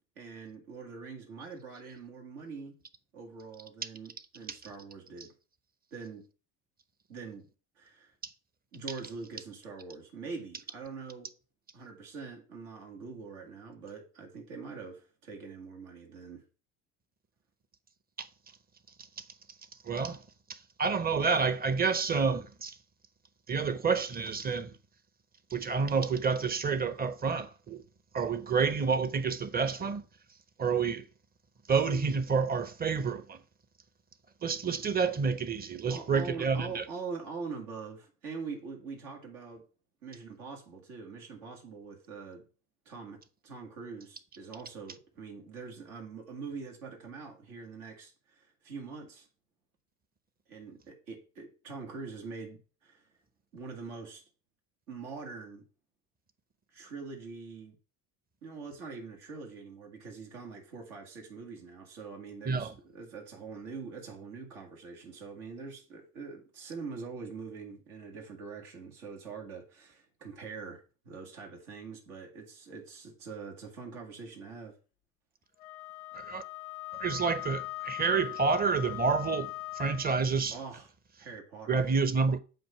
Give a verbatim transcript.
and Lord of the Rings might have brought in more money overall than than Star Wars did, than than George Lucas and Star Wars. Maybe. I don't know one hundred percent. I'm not on Google right now, but I think they might have taken in more money than... Well, I don't know that. I, I guess um, the other question is then, which I don't know if we got this straight up, up front, are we grading what we think is the best one, or are we voting for our favorite one? Let's let's do that to make it easy. Let's all, break all, it down all, into all, all and above. And we, we we talked about Mission Impossible too. Mission Impossible with uh, Tom Tom Cruise is also. I mean, there's a, a movie that's about to come out here in the next few months, and it, it, Tom Cruise has made one of the most modern trilogy. No, well, it's not even a trilogy anymore because he's gone like four, five, six movies now. So I mean, there's, no. that's a whole new that's a whole new conversation. So I mean, there's uh, cinema's always moving in a different direction. So it's hard to compare those type of things. But it's it's it's a it's a fun conversation to have. It's like the Harry Potter or the Marvel franchises. Oh, Harry Potter. Grab you as number